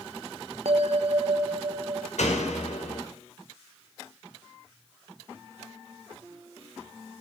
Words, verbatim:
(no speech)